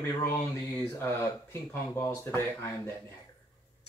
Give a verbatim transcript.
be rolling these uh, ping pong balls today. I am that nagger.